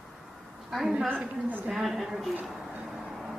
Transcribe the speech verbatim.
I'm not in a bad energy.